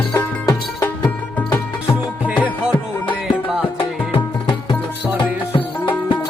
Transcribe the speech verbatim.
সুখে হরণে বাজে সরে সুর